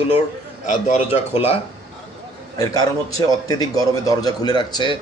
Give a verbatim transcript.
দরজা খোলা, এর কারণ হচ্ছে অত্যধিক গরমে দরজা খুলে রাখছে।